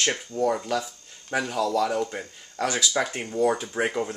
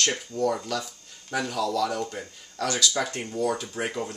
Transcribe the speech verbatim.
chipped Ward, left Mendenhall wide open. I was expecting Ward to break over